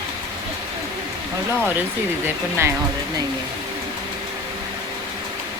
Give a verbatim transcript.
और लाहौर सीरीज है पर नया हॉरर नहीं है।